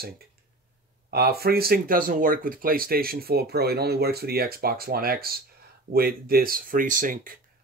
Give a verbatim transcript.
FreeSync. Uh, FreeSync doesn't work with PlayStation four Pro. It only works with the Xbox One X with this FreeSync